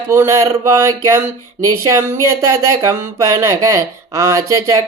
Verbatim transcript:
पुनर्वाक्यं निशम्य तदकम्पनः आचचक्र